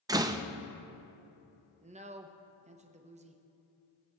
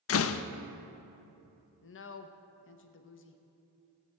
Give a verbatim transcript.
"No," answered the Woozy.